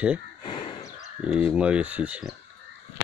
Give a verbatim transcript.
i moje sicie.